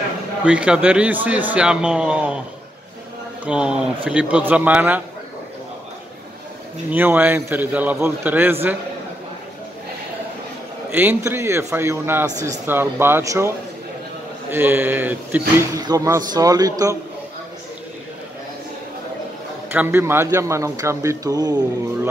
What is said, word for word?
Qui Caderisi siamo con Filippo Zamana, new entry della Volterese. Entri e fai un assist al bacio e ti picchi come al solito, cambi maglia ma non cambi tu